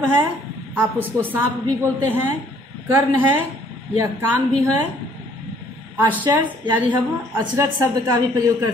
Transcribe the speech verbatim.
है, आप उसको सांप भी बोलते हैं। कर्ण है, यह कान भी है। आश्चर्य यानी हम अचरज शब्द का भी प्रयोग करते हैं।